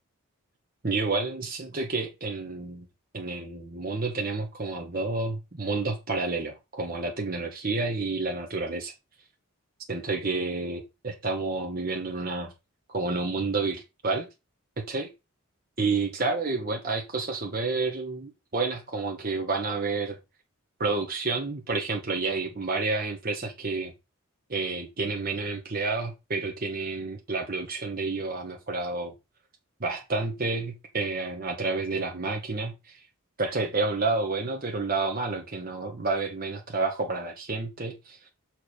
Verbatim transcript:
Yo igual siento que en, en el mundo tenemos como dos mundos paralelos, como la tecnología y la naturaleza. Siento que estamos viviendo en una, como en un mundo virtual, ¿cachai? Y claro, y bueno, hay cosas súper buenas como que van a haber producción, por ejemplo, ya hay varias empresas que eh, tienen menos empleados, pero tienen la producción de ellos ha mejorado bastante eh, a través de las máquinas. ¿Cachai? Es un lado bueno, pero un lado malo, que no va a haber menos trabajo para la gente